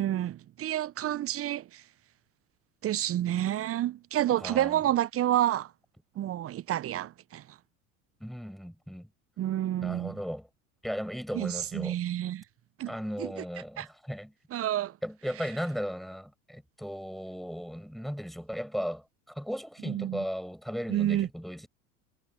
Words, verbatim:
うん、っていう感じですね。けど食べ物だけはもうイタリアンみたいな。うんうんうん。なるほど。いや、でもいいと思いますよ。あのー、や、やっぱりなんだろうな。えっと、なんて言うんでしょうか。やっぱ加工食品とかを食べるので結構ドイツ